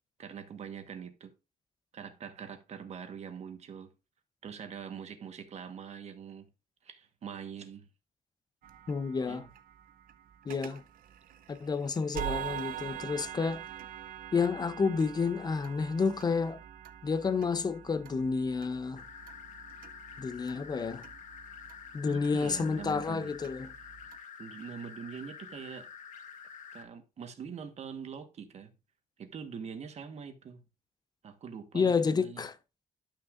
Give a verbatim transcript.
karena kebanyakan itu karakter-karakter baru yang muncul. Terus ada musik-musik lama yang main. Hmm, ya, ya, ada musik-musik lama gitu. Terus kayak yang aku bikin aneh tuh kayak dia kan masuk ke dunia dunia apa ya? Dunia Iya, sementara nama gitu loh. nama dunianya tuh kayak kayak Mas Dwi nonton Loki kan? Itu dunianya sama itu. Aku lupa Iya, lagi jadi namanya.